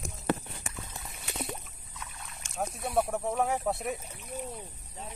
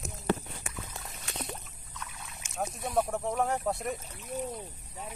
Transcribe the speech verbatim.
Nanti jam bakal dapat ulang ya, Pak Sri.